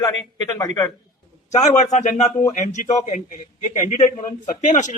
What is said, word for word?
केतन भालीकर चार वर्सां जेन्ना तूं एमजीचो एक कॅन्डिडेट म्हणून सत्तेन आशिल्लो